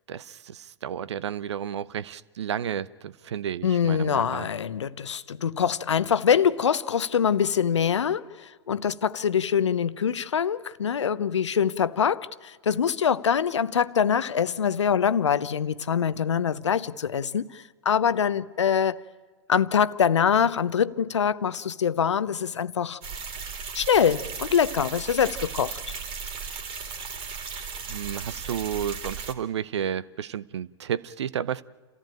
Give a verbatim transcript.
Das das dauert ja dann wiederum auch recht lange, d finde ich, meiner Meinung nach. Nein, da das du du kochst einfach wenn du kochst, kochst du immer 'n bisschen mehr und das packst du dir schön in den Kühlschrank, ne, irgendwie schön verpackt. Das musst du ja auch gar nicht am Tag danach essen, weil es wäre ja auch langweilig, irgendwie zweimal hintereinander das Gleiche zu essen. Aber dann, äh, am Tag danach, am dritten Tag machst du's dir warm. Das ist einfach schnell und lecker, weißt du, selbst gekocht. Hm, hast du sonst noch irgendwelche bestimmten Tipps, die ich dabei